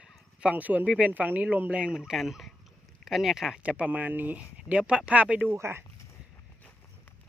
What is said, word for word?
ฝั่งสวนพี่เพนฝั่งนี้ลมแรงเหมือนกันก็เนี่ยค่ะจะประมาณนี้เดี๋ยวพาไปดูค่ะ